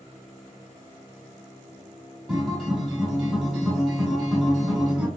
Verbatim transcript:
(no speech)